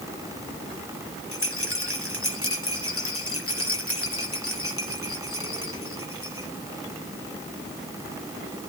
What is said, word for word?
(no speech)